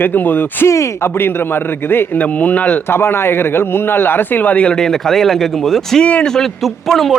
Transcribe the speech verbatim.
கேட்கும்போது சி அப்படின்ற மாதிரி இருக்குது. இந்த முன்னாள் சபாநாயகர்கள் முன்னாள் அரசியல்வாதிகளுடைய இந்த கதையெல்லாம் கேட்கும்போது சீன்னு சொல்லி துப்பணும் போல